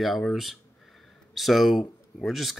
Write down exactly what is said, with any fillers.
hours. So we're just